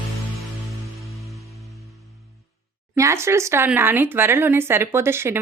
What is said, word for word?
natural star Nani త్వరలోనే సరిపోద cinema